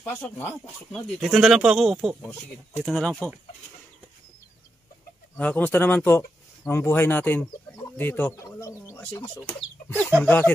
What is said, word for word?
Pasok na, pasok na dito. Dito na lang po ako, upo. Oh, sige. Dito na lang po. Ah, kumusta naman po ang buhay natin dito? Walang asenso. Bakit?